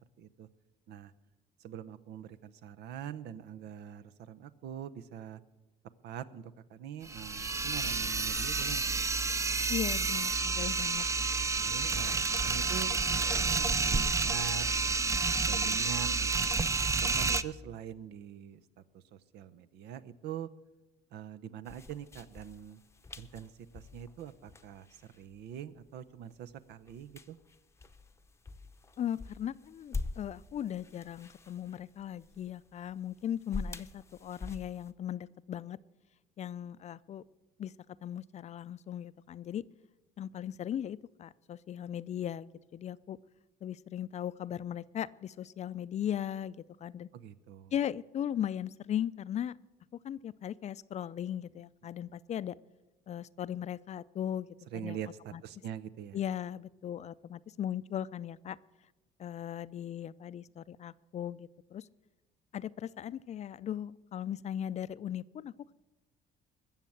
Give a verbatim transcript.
seperti itu. Nah, sebelum aku memberikan saran dan agar saran aku bisa tepat untuk Kakak nih, eee, aku mau nanya-nanya dulu boleh nggak? Iya benar, boleh banget. Oke, eee, Kakaknya itu aktivitas perbandingan bahkan itu selain di status sosial media itu, eee, di mana aja nih, Kak? Dan intensitasnya itu apakah sering atau cuman sesekali gitu? Eee, karena kan, eee, aku udah jarang ketemu mereka lagi ya, Kak. Mungkin cuman ada satu orang ya yang temen deket banget yang, eee, aku bisa ketemu secara langsung gitu kan. Jadi yang paling sering ya itu, Kak, sosial media gitu. Jadi aku lebih sering tahu kabar mereka di sosial media gitu kan dan Oh gitu. ya itu lumayan sering karena aku kan tiap hari kayak scrolling gitu ya, Kak, dan pasti ada, eee, story mereka tuh gitu kan Sering yang ngelihat otomatis statusnya gitu ya? iya betul, otomatis muncul kan ya, Kak, eee, di apa, di story aku gitu. Terus ada perasaan kayak, "Duh kalau misalnya dari Uni pun aku